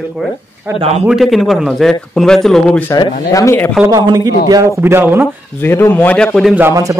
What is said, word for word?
কৰে আৰু দামবোৰ এতিয়া কেনেকুৱা ধৰণৰ যে কোনোবাই যে ল'ব বিচাৰে আমি এফালৰ পৰা আহো নেকি তেতিয়া সুবিধা হ'ব ন যেহেতু মই এতিয়া কৈ দিম জাৰ্মান